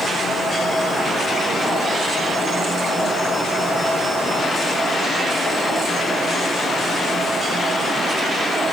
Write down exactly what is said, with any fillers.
(no speech)